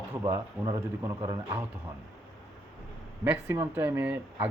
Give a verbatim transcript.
অথবা ওনারা যদি কোনো কারণে আহত হন। ম্যাক্সিমাম টাইমে